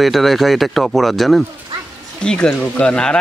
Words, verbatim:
এটা রেখা এটা একটা অপরাধ জানেন কি করব